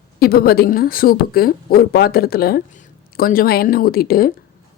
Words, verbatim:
இப்போ பார்த்திங்கன்னா சூப்புக்கு ஒரு பாத்திரத்தில் கொஞ்சமாக எண்ணெய் ஊற்றிட்டு